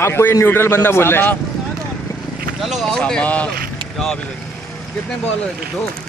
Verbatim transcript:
आपको ये न्यूट्रल बंदा बोल रहा है। चलो आउट है, चलो जाओ अभी। कितने बॉल हुए थे? दो।